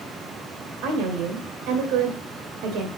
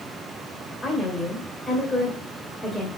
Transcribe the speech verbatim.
I know you. Emma Good, again.